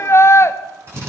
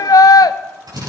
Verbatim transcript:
(no speech)